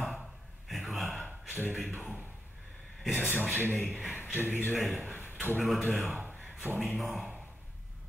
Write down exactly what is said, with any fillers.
Et quoi? Je tenais plus debout. Et ça s'est enchaîné. Gêne visuelle, trouble moteur, fourmillement.